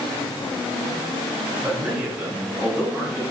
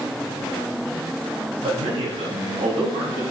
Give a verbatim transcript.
As many of them, although